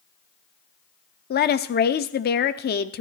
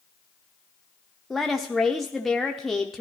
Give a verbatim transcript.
Let us raise the barricade to